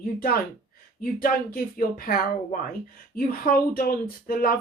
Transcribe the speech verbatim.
You don't. You don't give your power away. You hold on to the love